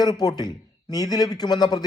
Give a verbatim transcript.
റിപ്പോർട്ടിൽ നീതി ലഭിക്കുമെന്ന പ്രതീക്ഷ